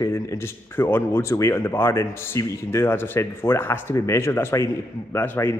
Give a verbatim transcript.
and, and just put on loads of weight on the bar and then see what you can do. As I've said before, it has to be measured. That's why you need to, that's why you need